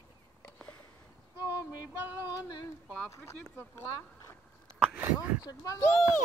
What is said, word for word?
Tomi ballonen, paprikje te vla. Ballonen.